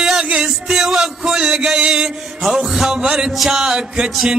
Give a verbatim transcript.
اغستی و کل گئی او خبر چاک